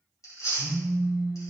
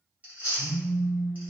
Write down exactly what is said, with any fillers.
(no speech)